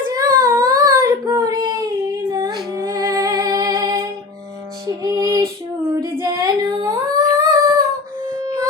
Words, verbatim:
জোর করে না শিশুর যেন